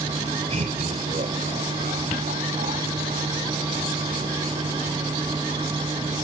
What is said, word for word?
(no speech)